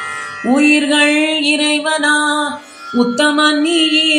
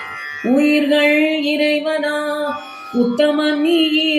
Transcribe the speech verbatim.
உயிர்கள் இறைவனா உத்தமன் நீ